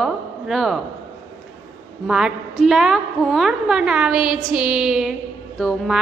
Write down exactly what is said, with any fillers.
र માટલા કોણ બનાવે છે? તો